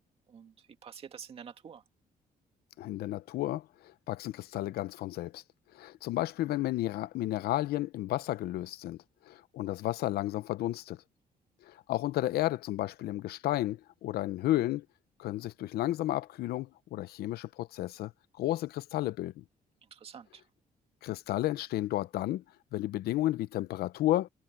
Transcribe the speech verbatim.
Und wie passiert das in der Natur? In der Natur wachsen Kristalle ganz von selbst. Zum Beispiel, wenn Minera- Mineralien im Wasser gelöst sind und das Wasser langsam verdunstet. Auch unter der Erde, zum Beispiel im Gestein oder in Höhlen, können sich durch langsame Abkühlung oder chemische Prozesse große Kristalle bilden. Interessant. Kristalle entstehen dort dann, wenn die Bedingungen wie Temperatur,